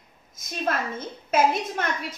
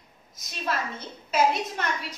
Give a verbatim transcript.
शिवानी पहली जमात विच